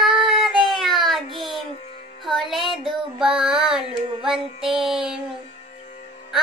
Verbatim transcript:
ಹೊಳೆದು ಬಾಳುವಂತೆ